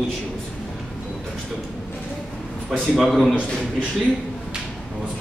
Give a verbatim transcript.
получилось. Вот, так что спасибо огромное, что вы пришли.